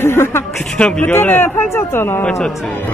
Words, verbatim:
그때랑 비교하면 그때는 팔찌였잖아. 팔찌였지.